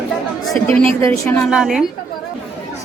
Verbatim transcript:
सिद्धिविनायक दर्शनाला आले.